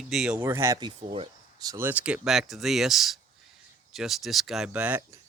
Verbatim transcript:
deal. We're happy for it. So let's get back to this. Just this guy back.